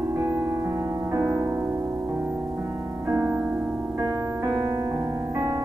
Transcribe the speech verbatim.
(no speech)